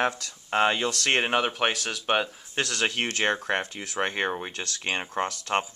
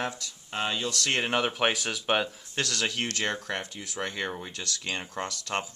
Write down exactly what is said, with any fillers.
Uh, you'll see it in other places, but this is a huge aircraft use right here where we just scan across the top of